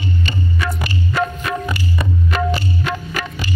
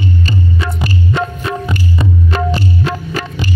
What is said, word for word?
(no speech)